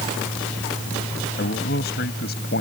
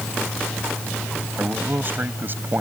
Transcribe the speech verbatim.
I will illustrate this point